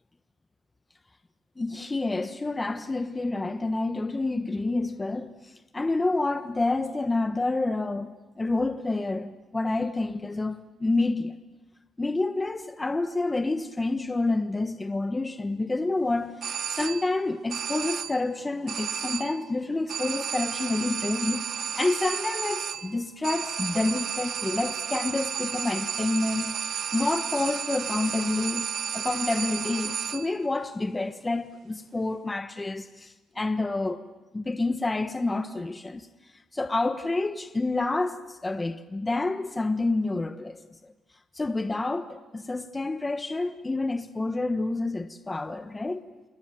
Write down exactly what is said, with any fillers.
Yes, you're absolutely right, and I totally agree as well. And you know what? There's another uh, role player, what I think is of media. Media plays, I would say, a very strange role in this evolution because you know what? Sometimes exposes corruption, it sometimes literally exposes corruption very bravely, and sometimes it distracts deliberately, like scandals become entertainment, not calls for accountability. Accountability. So we watch debates like sport matches and uh, picking sides and not solutions. So outrage lasts a week, then something new replaces it. So without sustained pressure, even exposure loses its power, right?